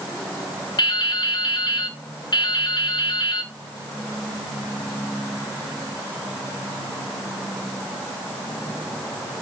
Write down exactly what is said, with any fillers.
(no speech)